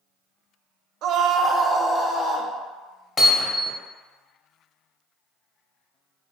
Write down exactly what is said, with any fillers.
(no speech)